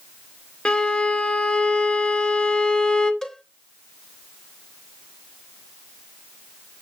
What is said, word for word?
(no speech)